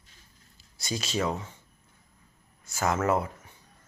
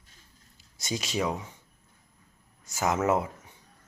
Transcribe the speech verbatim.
สีเขียวสามหลอด